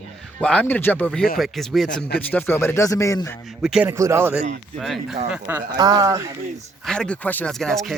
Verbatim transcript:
Well, I'm going to jump over here quick because we had some good stuff going, but it doesn't mean we can't include all of it. Uh, I had a good question I was going to ask Kim.